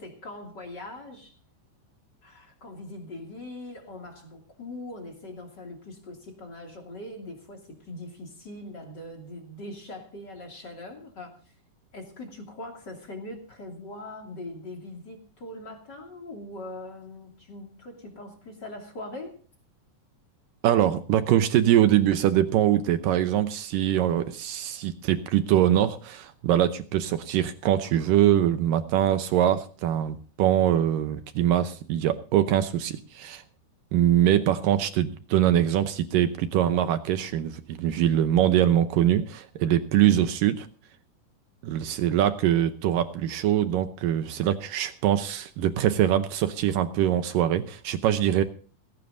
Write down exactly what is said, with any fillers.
c'est quand on voyage, quand on visite des villes, on marche beaucoup, on essaye d'en faire le plus possible pendant la journée. Des fois, c'est plus difficile là, de, de, d'échapper à la chaleur. Est-ce que tu crois que ça serait mieux de prévoir des, des visites tôt le matin ou euh, tu, toi, tu penses plus à la soirée? Alors, bah, comme je t'ai dit au début, ça dépend où tu es. Par exemple, si, euh, si tu es plutôt au nord, bah là, tu peux sortir quand tu veux, le matin, soir, tu as un bon euh, climat, il n'y a aucun souci. Mais par contre, je te donne un exemple, si tu es plutôt à Marrakech, une, une ville mondialement connue, elle est plus au sud, c'est là que tu auras plus chaud, donc euh, c'est là que je pense de préférable de sortir un peu en soirée. Je sais pas, je dirais